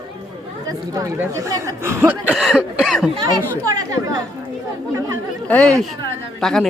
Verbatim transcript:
এই টাকা নেই।